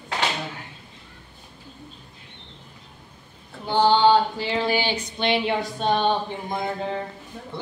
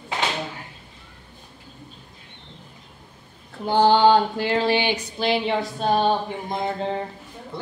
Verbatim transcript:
Come on, clearly explain yourself, you murderer.